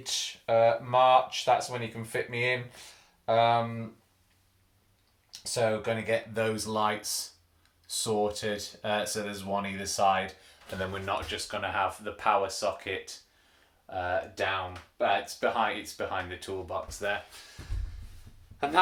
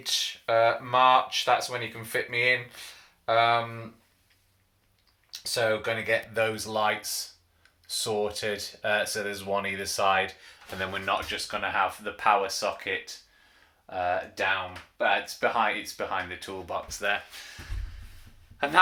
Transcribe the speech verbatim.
uh, March, that's when he can fit me in. Um, so going to get those lights sorted. Uh, so there's one either side, and then we're not just going to have the power socket uh, down. Uh, it's behind. It's behind the toolbox there.